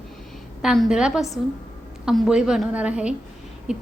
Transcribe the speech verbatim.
तांदळापासून आंबोळी बनवणार आहे.